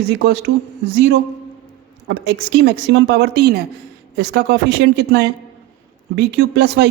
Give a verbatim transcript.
Is equals to zero. अब x की maximum power तीन है, इसका कोफिशिएंट कितना है, बी क्यूब प्लस वाई